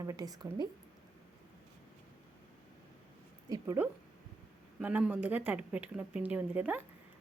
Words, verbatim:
పెట్టేసుకోండి. ఇప్పుడు మనం ముందుగా తడిపి పెట్టుకున్న పిండి ఉంది కదా,